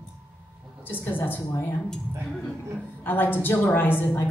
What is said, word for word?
just because that's who I am. I like to Jillerize it, like